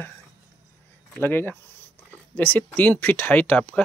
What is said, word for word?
लगेगा। जैसे तीन फीट हाइट आपका